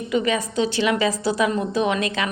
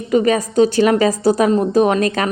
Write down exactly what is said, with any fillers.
একটু ব্যস্ত ছিলাম, ব্যস্ততার মধ্যে অনেক